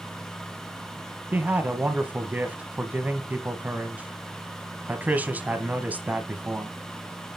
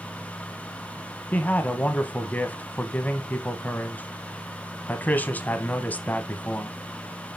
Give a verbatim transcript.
He had a wonderful gift for giving people courage. Patricius had noticed that before.